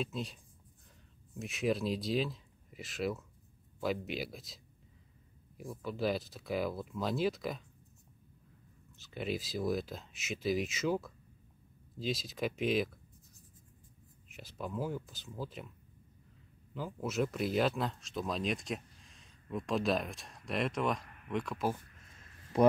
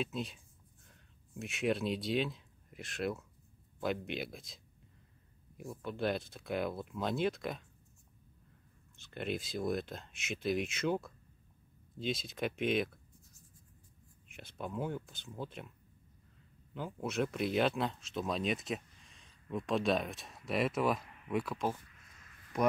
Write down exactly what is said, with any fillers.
Летний вечерний день решил побегать. И выпадает такая вот монетка. Скорее всего, это щитовичок. десять копеек. Сейчас помою, посмотрим. Ну, уже приятно, что монетки выпадают. До этого выкопал